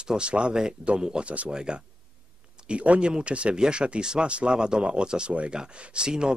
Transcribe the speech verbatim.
slave domu oca svojega. I o njemu će se vješati sva slava doma oca svojega, sinova